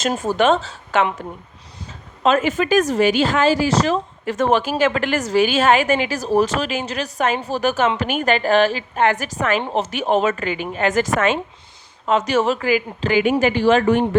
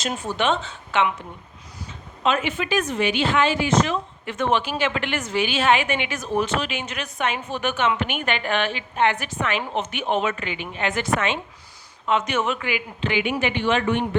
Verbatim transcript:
for the company. Or if it is very high ratio, if the working capital is very high, then it is also a dangerous sign for the company, that uh, it as its sign of the over trading, as its sign of the over trading, that you are doing